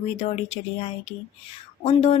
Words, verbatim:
हुई दौड़ी चली आएगी। उन दोनों